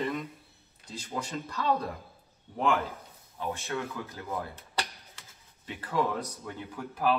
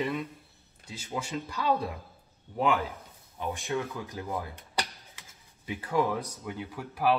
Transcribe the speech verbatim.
in dishwashing powder. Why? I'll show you quickly why. Because when you put powder